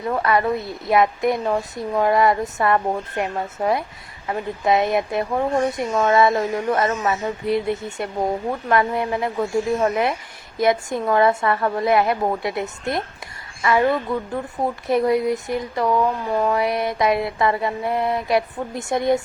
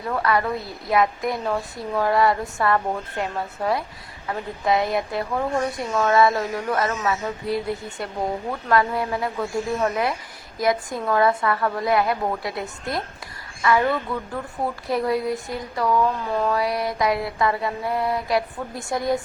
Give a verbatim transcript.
আৰু ইয়াতে ন চিঙৰা আৰু চাহ বহুত ফেমাস হয়। আমি দুটাই ইয়াতে সৰু সৰু চিঙৰা লৈ ললো আৰু মানুহৰ ভিৰ দেখিছে, বহুত মানুহে মানে গধূলি হলে ইয়াত চিঙৰা চাহ খাবলৈ আহে, বহুতে টেষ্টি। আৰু গুড্ডুৰ ফুড শেষ হৈ গৈছিল, তো মই তাই তাৰ কাৰণে কেট ফুড বিচাৰি আছিলোঁ।